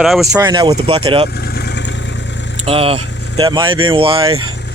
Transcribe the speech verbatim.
But I was trying that with the bucket up. Uh, that might have been why